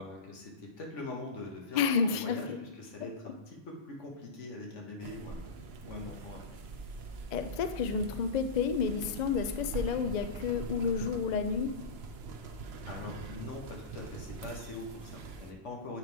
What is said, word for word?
heu, que c'était peut-être le moment de de faire ce premier Tout à voyage fait. puisque ça allait être un petit peu plus compliqué avec un bébé ou un ou un enfant, ouais. Et peut-être que je vais me tromper de pays, mais l'Islande, est-ce que c'est là où il y a que ou le jour ou la nuit? Alors non, pas tout à fait, c'est pas assez haut pour ça. On n'est pas encore au